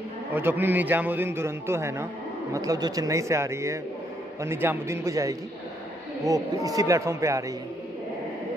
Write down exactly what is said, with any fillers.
और जो अपनी निजामुद्दीन दुरंतो है ना, मतलब जो चेन्नई से आ रही है और निजामुद्दीन को जाएगी, वो इसी प्लेटफॉर्म पे आ रही है।